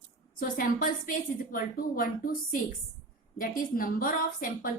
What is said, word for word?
So sample space is equal to one to six. That is number of sample